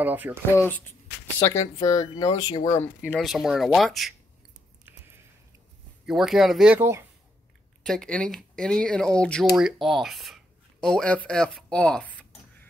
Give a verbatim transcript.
off your clothes. Second, very notice you wear them, you notice I'm wearing a watch. You're working on a vehicle. Take any any and all jewelry off. O F F off.